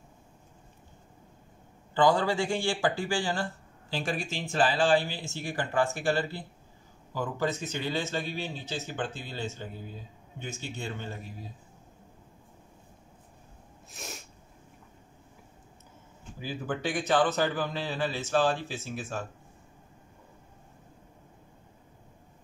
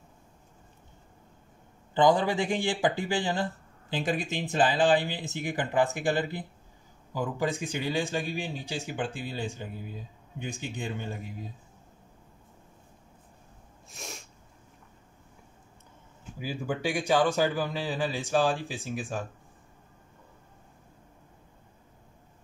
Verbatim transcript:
Trouser पे देखें ये पट्टी पे जो है ना एंकर की तीन सिलाएँ लगाई हुई हैं इसी के कंट्रास्ट के कलर की, और ऊपर इसकी सीढ़ी लेस लगी हुई है, नीचे इसकी बढ़ती हुई लेस लगी हुई है जो इसकी घेर में लगी हुई है। और ये दुपट्टे के चारों साइड पे हमने जो है ना लेस लगा दी फेसिंग के साथ।